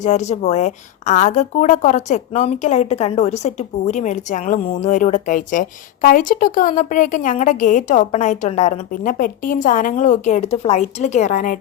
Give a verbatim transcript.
വിചാരിച്ചു പോയേ. ആകെ കൂടെ കുറച്ച് എക്കണോമിക്കലായിട്ട് കണ്ട് ഒരു സെറ്റ് പൂരി മേടിച്ച് ഞങ്ങൾ മൂന്നുപേരും കൂടെ കഴിച്ചേ. കഴിച്ചിട്ടൊക്കെ വന്നപ്പോഴേക്കും ഞങ്ങളുടെ ഗേറ്റ് ഓപ്പൺ ആയിട്ടുണ്ടായിരുന്നു. പിന്നെ പെട്ടിയും സാധനങ്ങളും ഒക്കെ എടുത്ത് ഫ്ലൈറ്റിൽ കയറാനായിട്ട്